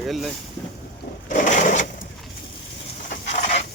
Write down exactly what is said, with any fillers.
गेलं